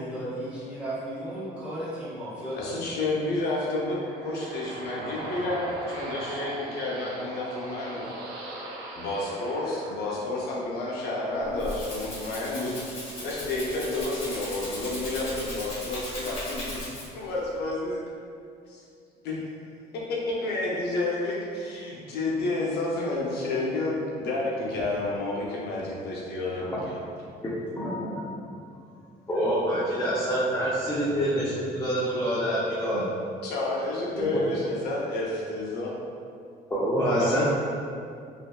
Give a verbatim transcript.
پیش میرفتیم کار تیم مافیا اصلا شلبی رفته بود پشتش مجید میرفت چون داشت فکر میکرد انداخت رو من باسپورس باسپورس هم به من شهروند داشت مطمئن بود داشت دیگر درست می‌آورد اون میرفت باسپورس باسپورس مهدی شلبی جدی احساس مهدی شلبی رو درک میکردم موقعی که مجید داشت دیالوگ میکرد. بابا مجید اصلا هر سری ترنش میداد ما لادر میداد چالش ترنش اصلا افتضاح بابا اصلا